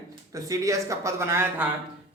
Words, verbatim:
तो C D S का पद बनाया था